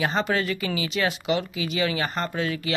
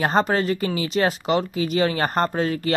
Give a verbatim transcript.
यहाँ पर जो कि नीचे स्क्रॉल कीजिए और यहाँ पर जो कि